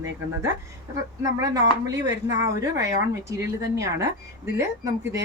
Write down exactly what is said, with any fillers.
നമ്മുടെ നോർമലി വരുന്ന ആ ഒരു റയോൺ മെറ്റീരിയൽ തന്നെയാണ് ഇതിൽ നമുക്ക്